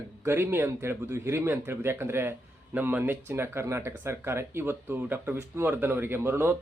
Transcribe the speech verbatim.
ಗರಿಮೆ ಅಂತ ಹೇಳ್ಬೋದು, ಹಿರಿಮೆ ಅಂತ ಹೇಳ್ಬೋದು. ಯಾಕಂದರೆ ನಮ್ಮ ನೆಚ್ಚಿನ ಕರ್ನಾಟಕ ಸರ್ಕಾರ ಇವತ್ತು ಡಾಕ್ಟರ್ ವಿಷ್ಣುವರ್ಧನ್ ಅವರಿಗೆ ಮರಣೋತ್ತರ